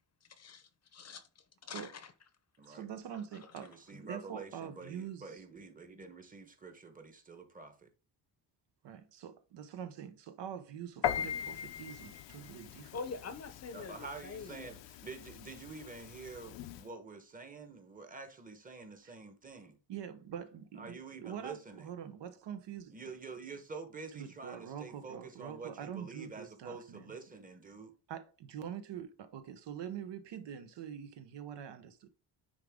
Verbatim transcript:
Right. So that's what I'm saying. Uh, he received revelation, uh, but, he, but, he, he, but he didn't receive scripture, but he's still a prophet. Right. So that's what I'm saying. So our views of what a prophet is will be totally different. Oh, yeah. I'm not saying yeah, that. But how are you saying? Did, did you even hear what we're saying? We're actually saying the same thing. Yeah, but are you even listening? I, hold on. What's confusing? You, you're, you're so busy dude, trying bro, to stay Rocco, focused bro, on Rocco, what you believe as opposed stuff, to man. listening, dude. I, do you want me to? Okay, so let me repeat then so you can hear what I understood.